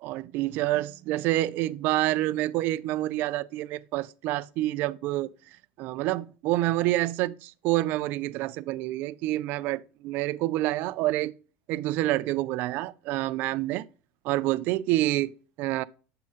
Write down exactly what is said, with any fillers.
और टीचर्स जैसे एक बार मेरे को एक मेमोरी याद आती है मेरे फर्स्ट क्लास की, जब अ, मतलब वो memory as such core memory की तरह से बनी हुई है कि मैं बैठ मेरे को बुलाया और एक एक दूसरे लड़के को बुलाया मैम ने, और बोलते हैं कि